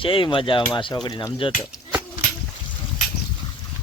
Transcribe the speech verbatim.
કેવી મજા અમારા છોકરીને સમજો તો